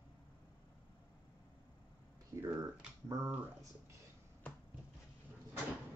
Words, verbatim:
Peter Mrazek.